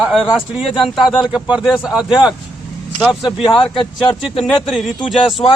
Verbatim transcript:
राष्ट्रीय जनता दल के प्रदेश अध्यक्ष सबसे बिहार के चर्चित नेत्री ऋतु जायसवाल